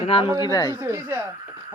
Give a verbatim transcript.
নাম কি ভাই?